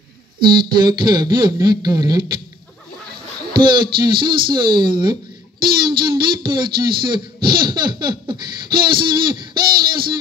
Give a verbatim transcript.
一条卡面米古力，不计手手，定睛的不计手，哈哈哈哈，哈是咪啊哈是。